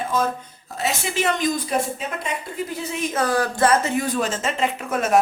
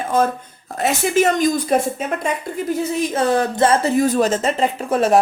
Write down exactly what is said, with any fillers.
और ऐसे भी हम यूज कर सकते हैं, पर ट्रैक्टर के पीछे से ही ज्यादातर यूज हुआ जाता है, ट्रैक्टर को लगा